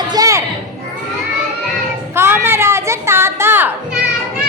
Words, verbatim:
காமராஜர் தாத்தா